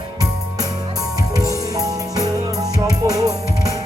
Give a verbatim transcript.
(no speech)